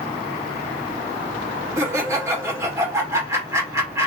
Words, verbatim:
(no speech)